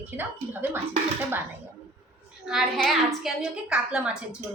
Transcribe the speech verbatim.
দেখে নাও কীভাবে মাছের ঝোলটা বানাই আমি। আর হ্যাঁ, আজকে আমি ওকে কাতলা মাছের ঝোল